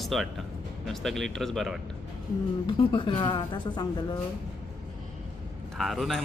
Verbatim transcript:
मस्त वाटतं, नुसतं ग्लिटरच बरं वाटतं. तसं सांगतलं थारू नाही